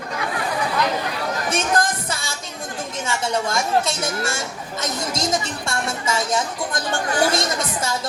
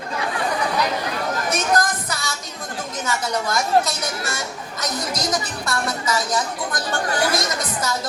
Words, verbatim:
Dito sa ating mundong ginagalawan, kailanman ay hindi naging pamantayan kung anumang uri ng estado